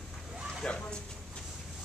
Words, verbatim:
Yeah.